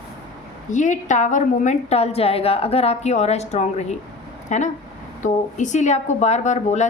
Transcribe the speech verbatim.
ये tower moment टल जाएगा अगर आपकी ऑरा स्ट्रांग रही, है ना। तो इसीलिए आपको बार बार बोला